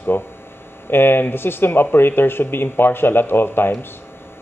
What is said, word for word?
And the system operator should be impartial at all times.